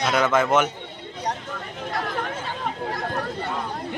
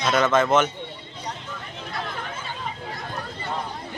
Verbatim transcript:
ঘাটালা ভাই বল।